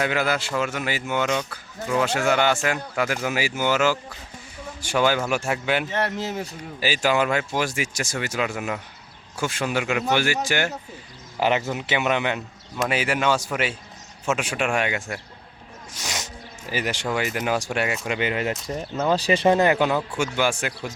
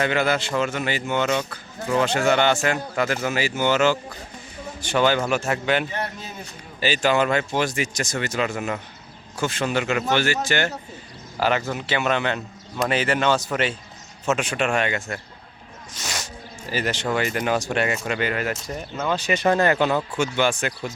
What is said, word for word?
Brother, সবার জন্য ঈদ মোবারক। প্রবাসে যারা আছেন তাদের জন্য ঈদ মোবারক। সবাই ভালো থাকবেন। এই তো আমার ভাই পোজ দিচ্ছে ছবি তোলার জন্য, খুব সুন্দর করে পোজ দিচ্ছে। আর একজন ক্যামেরাম্যান, মানে ঈদের নামাজ পড়েই ফটো শুটার হয়ে গেছে। ঈদের সবাই ঈদের নামাজ পড়ে এক এক করে বের হয়ে যাচ্ছে। নামাজ শেষ হয় না এখনো, খুতবা আছে। খুদ